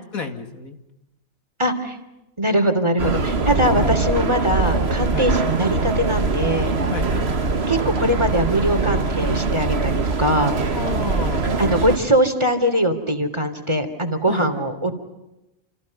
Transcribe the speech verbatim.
少ないんですよね。あ、なるほどなるほど。ただ私もまだ鑑定士になりたてなんで、はい。結構これまでは無料鑑定をしてあげたりとか、ああの、ご馳走してあげるよっていう感じで、あの、ごはい。飯をお